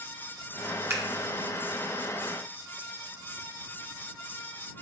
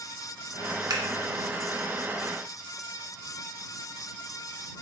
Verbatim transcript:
(no speech)